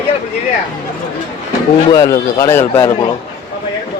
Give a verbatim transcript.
பூம்புகாரில் இருக்க கடைகள் பேர் இருக்கணும்.